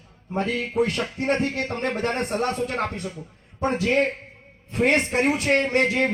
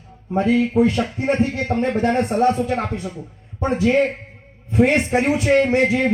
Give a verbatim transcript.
મારી કોઈ શક્તિ નથી કે તમને બધાને સલાહ સૂચન આપી શકું, પણ જે ફેસ કર્યું છે, મેં જે